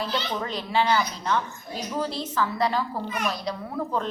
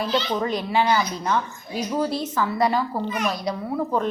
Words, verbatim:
இந்த பொருள் என்னென்ன அப்படின்னா விபூதி, சந்தனம், குங்குமம், இந்த மூணு பொருள்